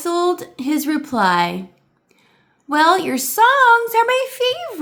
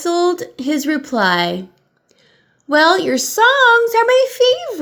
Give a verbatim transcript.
His reply, "Well, your songs are my favorite."